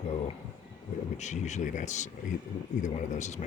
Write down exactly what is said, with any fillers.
go, which usually that's either one of those is my